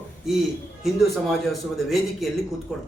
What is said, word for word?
ಈ ಹಿಂದೂ ಸಮಾಜೋತ್ಸವದ ವೇದಿಕೆಯಲ್ಲಿ ಕೂತ್ಕೊಳ್ತಾರೆ.